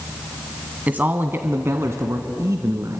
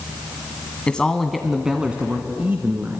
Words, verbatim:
It's all in getting the bellers to work evenly.